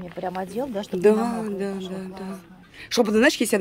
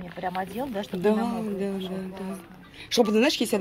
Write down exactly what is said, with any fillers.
Прям одел, да, чтобы да, да, да, да. Чтобы, знаешь, если